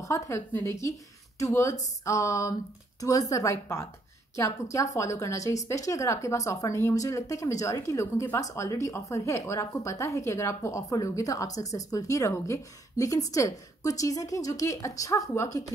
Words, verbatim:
बहुत हेल्प मिलेगी towards towards the right path कि आपको क्या फॉलो करना चाहिए। स्पेशली अगर आपके पास ऑफर नहीं है, मुझे लगता है कि मेजॉरिटी लोगों के पास ऑलरेडी ऑफर है और आपको पता है कि अगर आप वो ऑफर लोगे तो आप सक्सेसफुल ही रहोगे, लेकिन स्टिल कुछ चीज़ें थी जो कि अच्छा हुआ कि